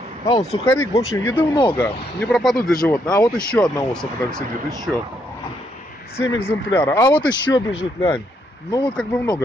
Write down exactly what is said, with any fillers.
А, он сухарик. В общем, еды много. Не пропадут для животных. А вот еще одна особа там сидит. Еще. Семь экземпляров. А вот еще бежит, глянь. Ну вот как бы много.